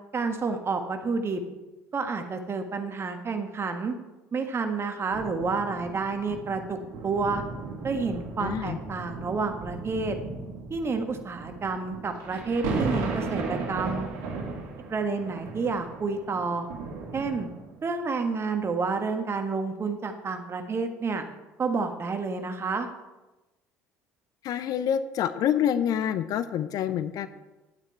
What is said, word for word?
การส่งออกวัตถุดิบก็อาจจะเจอปัญหาแข่งขันไม่ทันนะคะหรือว่ารายได้เนี่ยกระจุกตัวได้เห็นความแตกอาต่างระหว่างประเทศที่เน้นอุตสาหกรรมกับประเทศที่เน้นเกษตรกรรมมีประเด็นไหนที่อยากคุยต่อเช่นเรื่องแรงงานหรือว่าเรื่องการลงทุนจากต่างประเทศเนี่ยก็บอกได้เลยนะคะ ถ้าให้เลือกเจาะเรื่องแรงงานก็สนใจเหมือนกัน